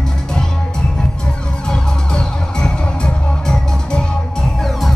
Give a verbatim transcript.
(no speech)